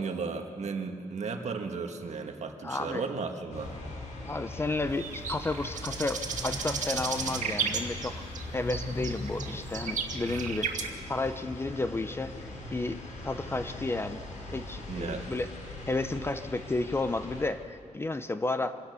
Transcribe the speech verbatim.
Yola ne, ne yaparım diyorsun yani, farklı bir şeyler abi, var mı aklında? Abi seninle bir kafe kursu kafe açsak fena olmaz yani. Ben de çok hevesli değilim bu işte, hani dediğim gibi para için girince bu işe bir tadı kaçtı yani. Hiç yeah. böyle hevesim kaçtı, pek zevki olmadı. Bir de biliyorsun işte bu ara